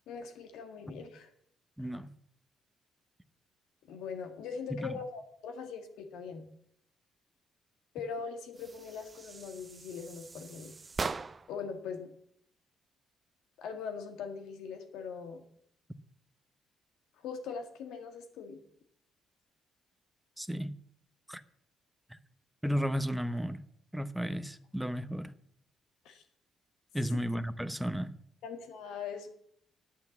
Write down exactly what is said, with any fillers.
No explica muy bien. No. Bueno, yo siento que Rafa, Rafa sí explica bien, pero él siempre pone las cosas más difíciles en los parciales. O bueno, pues algunas no son tan difíciles, pero justo las que menos estudio. Sí. Pero Rafa es un amor. Rafa es lo mejor. Es Sí, muy buena persona. cansada de eso.